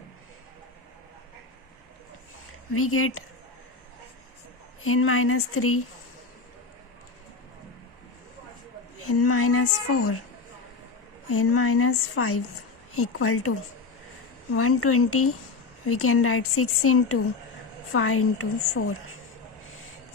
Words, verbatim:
we get n minus three, n minus four, n minus five equal to one hundred twenty. We can write six into five into four.